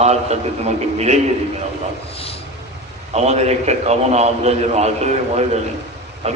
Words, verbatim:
আর সাথে তোমাকে মিলাইয়ে দিবেন আল্লাহ। আমাদের একটা কামনা আমরা যেন আসলে ময়দানে